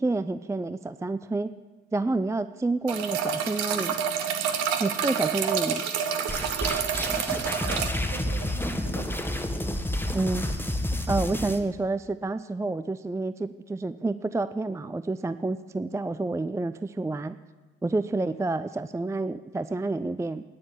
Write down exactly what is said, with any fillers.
偏很偏的一个小山村，然后你要经过那个小森林，你住在小森林里面，嗯，呃，我想跟你说的是，当时候我就是因为这就是那幅照片嘛，我就向公司请假，我说我一个人出去玩，我就去了一个小兴安岭，小兴安岭那边，